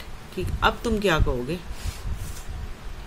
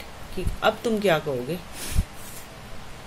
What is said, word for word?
ठीक, अब तुम क्या कहोगे?